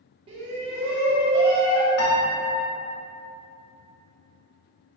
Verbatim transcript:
(no speech)